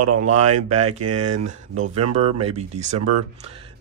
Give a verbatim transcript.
online back in November, maybe December.